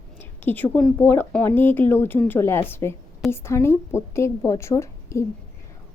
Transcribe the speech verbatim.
কিছুক্ষণ পর অনেক লোকজন চলে আসবে। এই স্থানেই প্রত্যেক বছর এই